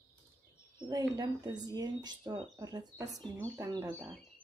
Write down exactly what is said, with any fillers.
Ḍeylem tazyen kështu rreth pesë minuta ngadal.